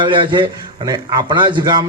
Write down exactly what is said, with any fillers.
આવ્યા છે અને આપણા જ ગામ